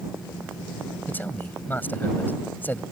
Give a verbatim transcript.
But tell me, Master Herbert, said